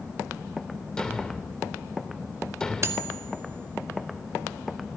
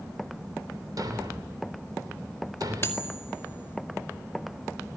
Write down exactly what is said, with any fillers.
(no speech)